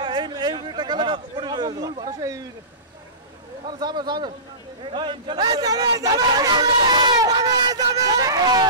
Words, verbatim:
এই এই উইটা গেলে পড়ে যাবে মূল ভরসা এই আর যাবে যাবে এই যাবে যাবে যাবে যাবে